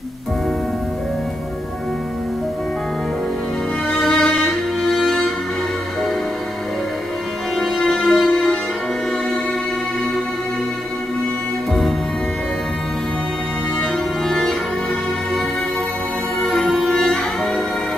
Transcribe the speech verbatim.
(no speech)